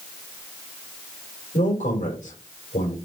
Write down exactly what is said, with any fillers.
No, comrades. One.